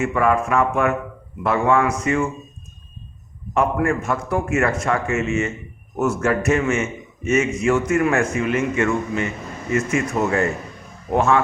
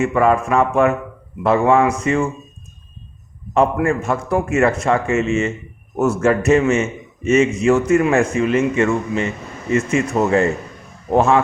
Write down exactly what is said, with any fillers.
की प्रार्थना पर भगवान शिव अपने भक्तों की रक्षा के लिए उस गड्ढे में एक ज्योतिर्मय शिवलिंग के रूप में स्थित हो गए। वहाँ